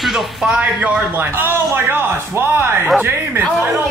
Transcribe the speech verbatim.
to the five yard line. Oh my gosh, why? Jameis, I don't